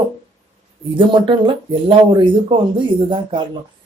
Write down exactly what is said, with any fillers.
இது மட்டும் இல்லை, எல்லா ஒரு இதுக்கும் வந்து இதுதான் காரணம்.